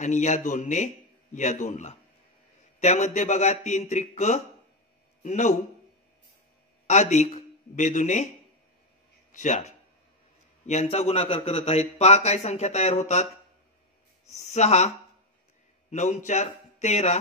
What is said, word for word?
आणि या दोन ने या दोन ला, त्यामध्ये बघा तीन त्रिक नऊ अधिक बेदुने चार यांचा गुणाकार करत आहेत। पहा काय संख्या तयार होतात, सहा, नऊ चार तेरा,